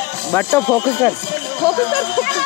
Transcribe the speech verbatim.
but तो focus कर focus कर